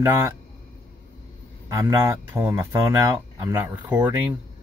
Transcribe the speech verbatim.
not I'm not pulling my phone out. I'm not recording.